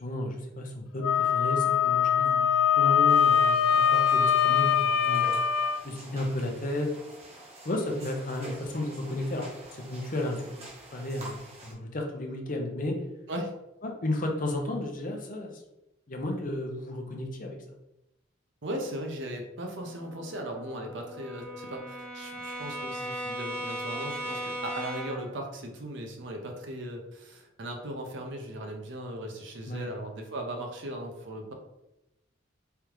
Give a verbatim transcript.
Gens, je sais pas, son plat préféré, sa boulangerie du du coin, heu, ils partent se promener pour justement, bah, se vider un peu la tête. Tu vois, ça peut être, hein, une façon de se reconnecter. Alors, c'est ponctuel, hein, tu peux pas aller, heu, en Angleterre tous les week-ends, mais Ouais. ouais, une fois de temps en temps, déjà ça s il y a moyen que vous vous reconnectiez avec ça. Ouais, c'est vrai que j'y avais pas forcément pensé. Alors bon, elle est pas très, heu, je sais pas, je je pense même si ça fait déjà bientôt un an, je pense qu'à à la rigueur le parc c'est tout, mais sinon elle est pas très, heu, elle est un peu renfermée, je veux dire, elle aime bien, heu, rester chez elle. Ouais. Alors des fois elle va marcher là, sur le pa